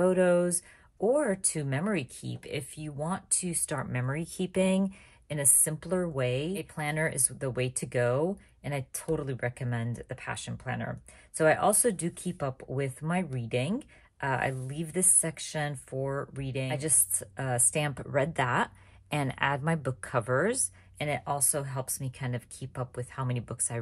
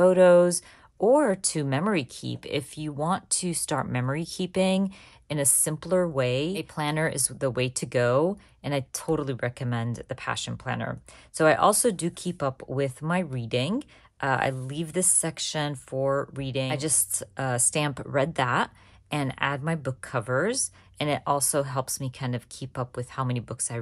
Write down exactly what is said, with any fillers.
photos or to memory keep. If you want to start memory keeping in a simpler way, a planner is the way to go, and I totally recommend the Passion Planner. So I also do keep up with my reading. Uh, I leave this section for reading. I just uh, stamp read that and add my book covers, and it also helps me kind of keep up with how many books I